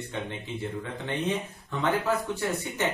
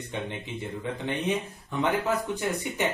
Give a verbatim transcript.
करने की जरूरत नहीं है। हमारे पास कुछ ऐसी